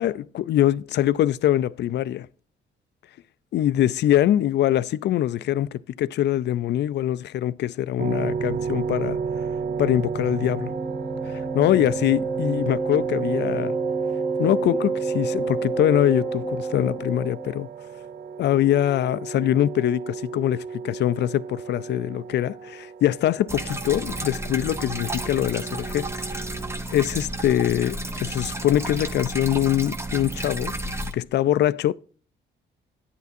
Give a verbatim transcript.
cu- Yo salió cuando estaba en la primaria. Y decían, igual, así como nos dijeron que Pikachu era el demonio, igual nos dijeron que esa era una canción para, para invocar al diablo, ¿no? Y así, y me acuerdo que había, no, creo, creo que sí, se- porque todavía no había YouTube cuando estaba en la primaria, pero había, salió en un periódico así como la explicación frase por frase de lo que era. Y hasta hace poquito descubrí lo que significa lo de las orejas. Es este, que se supone que es la canción de un, de un chavo que está borracho